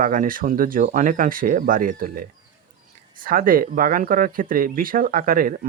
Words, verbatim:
বাগানের সৌন্দর্য অনেকাংশে বাড়িয়ে তোলে। ছাদে বাগান করার ক্ষেত্রে বিশাল আকারের